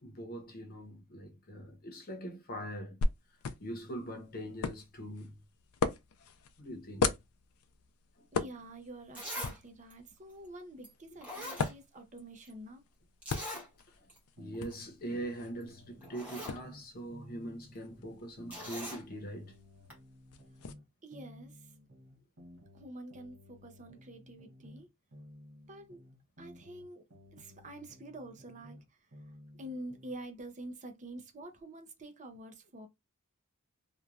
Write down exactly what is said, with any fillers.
Both, you know, like uh, it's like a fire, useful but dangerous too. What do you think? Yeah, you are absolutely right. So one biggest advantage is automation now. Yes, A I handles repetitive tasks so humans can focus on creativity, right? Yes, human can focus on creativity, but I think it's and speed also. Like in A I does in seconds what humans take hours for.